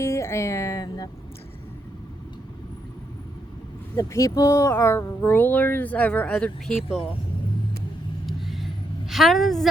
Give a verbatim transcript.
and the people are rulers over other people. How does